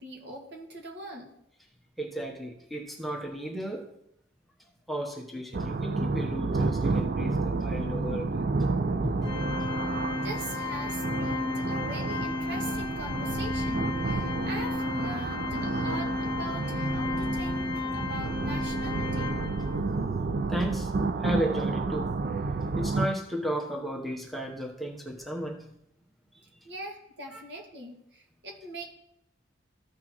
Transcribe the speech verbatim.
Exactly. It's not an either or situation. You can keep your roots and still embrace the wild world. This has been a really interesting conversation. I've learned a lot about how to think about nationality. Thanks. I have enjoyed it too. It's nice to talk about these kinds of things with someone. Yeah, definitely. It makes